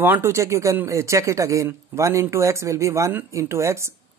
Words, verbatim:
Want to check, you can check it again. one into x will be one into x,